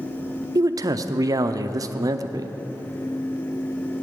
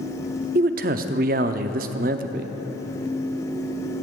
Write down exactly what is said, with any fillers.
He would test the reality of this philanthropy.